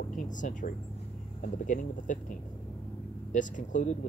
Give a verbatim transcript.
fourteenth century and the beginning of the fifteenth. This concluded with